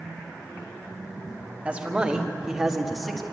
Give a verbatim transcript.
As for money, he has until six